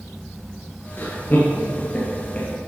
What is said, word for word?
(no speech)